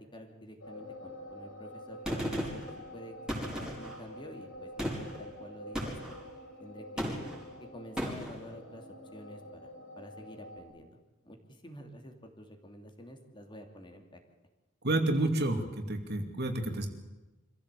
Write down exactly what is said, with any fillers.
dedicar directamente con, con el profesor. Puede que un cambio y pues tal cual lo digo, tendré que, que comenzar a evaluar otras opciones para, para seguir aprendiendo. Muchísimas gracias por tus recomendaciones, las voy a poner en práctica. Cuídate mucho, que te, que, cuídate que te...